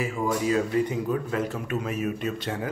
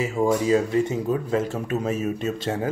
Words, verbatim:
Hey, how are you? Everything good? Welcome to my YouTube channel.